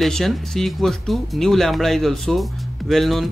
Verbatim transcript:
C equals to nu lambda is also well known